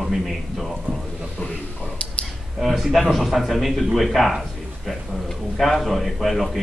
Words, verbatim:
movimento uh, dell'autoveicolo. Uh, si danno sostanzialmente due casi, cioè, uh, un caso è quello che